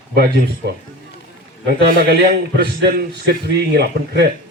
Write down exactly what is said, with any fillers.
bajim sport. Nang tahu nak kalian presiden sekretari ngilapan kre